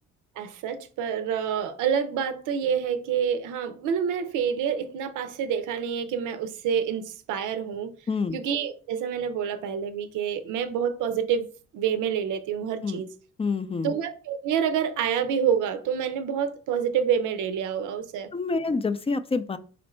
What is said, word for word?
As such पर अ, अलग बात तो ये है कि हाँ, मतलब मैं फेलियर इतना पास से देखा नहीं है कि मैं उससे इंस्पायर हूँ, हुँ, क्योंकि जैसा मैंने बोला पहले भी कि मैं बहुत पॉज़िटिव वे में ले लेती हूँ हर हुँ, चीज़। हुँ, तो हुँ। मैं फेलियर अगर आया भी होगा, तो मैंने बहुत पॉज़िटिव वे में ले लिया होगा उसे। तो मैं जब से आपसे बात